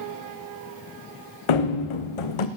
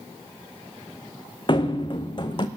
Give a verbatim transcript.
(no speech)